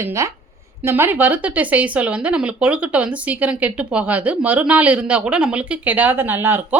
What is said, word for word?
இந்த மாதிரி வறுத்துட்டை செய்ய சொல்ல வந்து நம்மளுக்கு கொழுக்கட்டை வந்து சீக்கிரம் கெட்டு போகாது. மறுநாள் இருந்தால் கூட நம்மளுக்கு கெடாத நல்லாயிருக்கும்.